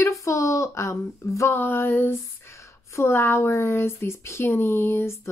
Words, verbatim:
Beautiful um, vase, flowers, these peonies, the